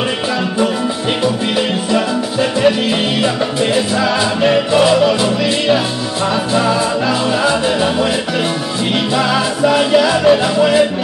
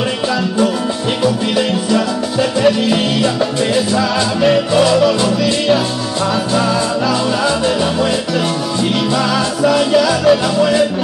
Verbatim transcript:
Canto y confidencia te pedía, bésame todos los días hasta la hora de la muerte y más allá de la muerte.